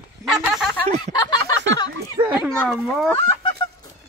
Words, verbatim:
Se mamó.